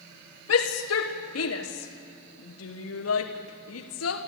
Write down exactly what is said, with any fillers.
Mister Penis, do you like pizza?